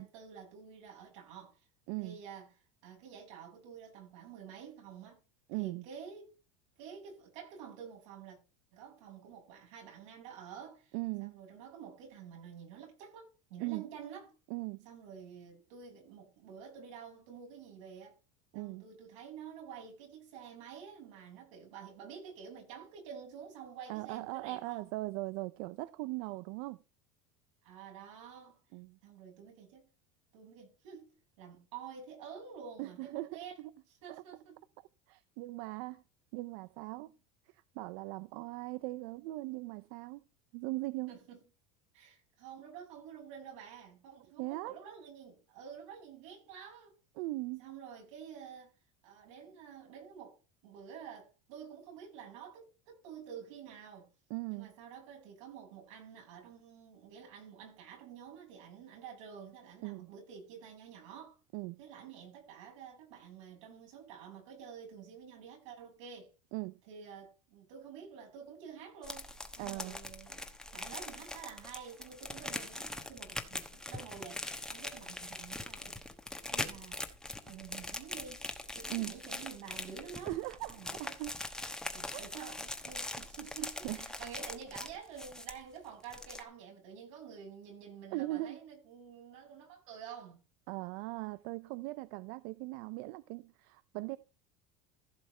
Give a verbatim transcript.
tư là tôi ra ở trọ. Ừ. Thì à, à, cái dãy trọ của tôi là tầm khoảng mười mấy phòng á. Thì ừ. cái, cái cái cách cái phòng tôi một phòng là có phòng của một bạn, hai bạn nam đó ở. Ừ. Xong rồi trong đó có một cái thằng mà nó nhìn nó lắc chắc lắm, nhìn nó ừ. lanh chanh lắm. Ừ. Xong rồi tôi một bữa tôi đi đâu tôi mua cái gì về á, xong ừ. tôi tôi thấy nó nó quay cái chiếc xe máy á, mà nó kiểu bà bà biết cái kiểu mà chống cái chân xuống xong quay cái à, xe à, nó đẹp à, à, rồi rồi rồi kiểu rất cool ngầu đúng không? À đó. Ừ. Xong rồi tôi mới kêu chứ, tôi mới kêu làm oi thấy ớn luôn mà thấy ghét. nhưng mà nhưng mà sao? Bảo là làm oai thấy gớm luôn nhưng mà sao? Rung rinh không? Không, lúc đó không có rung rinh đâu bà. Không, không yeah. lúc đó nhìn ừ lúc đó nhìn ghét lắm. Ừ. Xong rồi cái uh, đến uh, đến một bữa là tôi cũng không biết là nó thích thích tôi từ khi nào. Ừ. Nhưng mà sau đó thì có một một anh ở trong, nghĩa là anh một anh cả trong nhóm á, thì ảnh ảnh ra trường, thế là ảnh làm ừ. một bữa tiệc chia tay nhỏ nhỏ. Ừ. Thế là ảnh hẹn tất cả các bạn mà trong xóm trọ mà có chơi thường xuyên với nhau đi hát karaoke. Ừ. Thì uh, tôi không biết là tôi cũng chưa hát luôn. Ờ. Bạn nói mình hát khá là hay, tôi tôi cũng tôi tôi ngồi vậy, không biết bạn bạn là mình đánh đi, tôi nghĩ cho mình bài dữ lắm đó. Bạn nghĩ tự nhiên cảm giác đang cái phòng karaoke đông vậy mà tự nhiên có người nhìn nhìn mình là bạn thấy nó nó nó mắc cười không? À, tôi không biết là cảm giác đấy thế nào, miễn là cái vấn đề